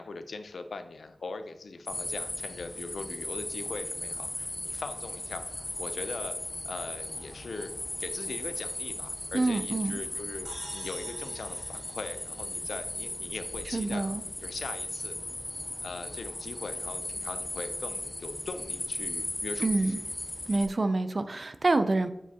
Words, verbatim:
或者坚持了半年，偶尔给自己放个假，趁着比如说旅游的机会什么也好，你放纵一下，我觉得呃也是给自己一个奖励吧，而且也是就是有一个正向的反馈，然后你在你你也会期待就是下一次呃这种机会，然后平常你会更有动力去约束自己。嗯，没错没错。但有的人